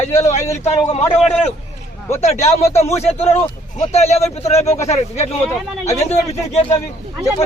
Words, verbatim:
ఐదు వేలు ఐదు వేలు ఇస్తాను ఒక మాట పడలేడు. మొత్తం డ్యామ్ మొత్తం మూసేస్తున్నాడు, మొత్తం లేబర్ పిత్రులు ఒకసారి గేట్లు మొత్తం అవి ఎందుకు గేట్లు అవి